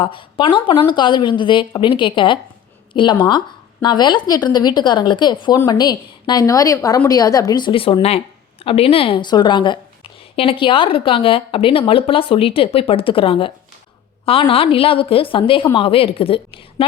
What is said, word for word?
பணம் பணம்னு காதல் விழுந்தது அப்படின்னு கேட்க, இல்லைம்மா நான் வேலை செஞ்சுட்டு இருந்த வீட்டுக்காரங்களுக்கு ஃபோன் பண்ணி நான் இந்த மாதிரி வர முடியாது அப்படின்னு சொல்லி சொன்னேன் அப்படின்னு சொல்கிறாங்க. எனக்கு யார் இருக்காங்க அப்படின்னு மலுப்பெல்லாம் சொல்லிட்டு போய் படுத்துக்கிறாங்க. ஆனால் நிலாவுக்கு சந்தேகமாகவே இருக்குது.